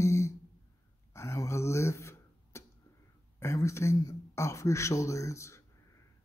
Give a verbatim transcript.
and I will lift everything off your shoulders